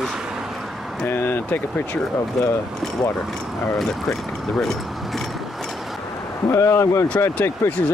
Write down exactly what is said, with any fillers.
and take a picture of the water, or the creek, the river. Well, I'm going to try to take pictures